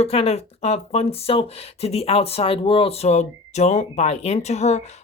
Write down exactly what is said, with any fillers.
kind of uh, fun self to the outside world. So don't buy into her.